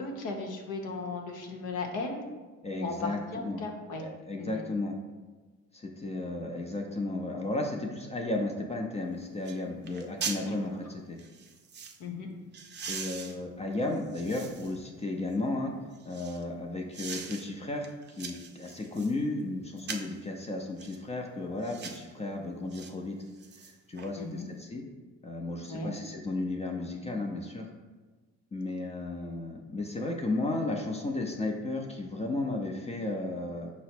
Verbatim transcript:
eux qui avaient joué dans le film La Haine? Ou en partie en tout Exactement, cas? Ouais. e Mmh. exactement. C'était, heu exactement, ouais. Alors là, c'était plus Ayam, hein, c'était pas NTM, mais c'était Ayam, de Akhenaton, en fait, c'était. Mmh mh. Et heu, Ayam, d'ailleurs, pour le citer également, hein, heu, avec, heu, Petit Frère, qui est assez connu, une chanson dédicacée à son petit frère, que voilà: «Petit frère veut grandir trop vite». Tu vois? Mmh C'était mh. celle-ci. Heu, bon, je sais pas Ouais. si c'est ton univers musical, hein, bien sûr. Mais heu, mais c'est vrai que moi, la chanson des Snipers qui vraiment m'avait fait, heu